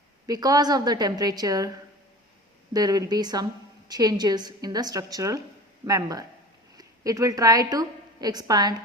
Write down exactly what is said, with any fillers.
Because of the temperature, there will be some changes in the structural member. It will try to expand